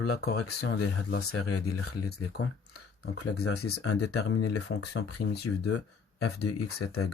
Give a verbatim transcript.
La correction de la série de donc l'exercice un, déterminer les fonctions primitives de f de x est égal